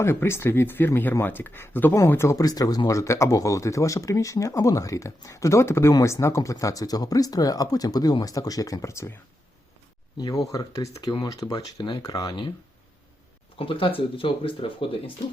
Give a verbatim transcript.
Пристрій від фірми Герматік. За допомогою цього пристрою ви зможете або холодити ваше приміщення, або нагріти. Тож давайте подивимось на комплектацію цього пристрою, а потім подивимось також, як він працює. Його характеристики ви можете бачити на екрані. В комплектацію до цього пристрою входить інструкція.